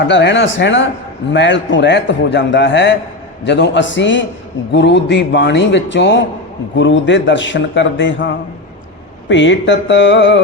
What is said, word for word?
ਸਾਡਾ ਰਹਿਣਾ ਸਹਿਣਾ ਮੈਲ ਤੋਂ ਰਹਿਤ ਹੋ ਜਾਂਦਾ ਹੈ ਜਦੋਂ ਅਸੀਂ ਗੁਰੂ ਦੀ ਬਾਣੀ ਵਿੱਚੋਂ ਗੁਰੂ ਦੇ ਦਰਸ਼ਨ ਕਰਦੇ ਹਾਂ। ਭੇਟਤ